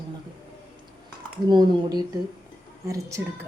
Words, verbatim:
നമുക്ക് ഇത് മൂന്നും കൂടിയിട്ട് അരച്ചെടുക്കാം.